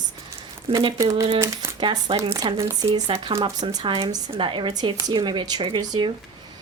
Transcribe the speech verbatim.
manipulative, gaslighting tendencies that come up sometimes and that irritates you, maybe it triggers you.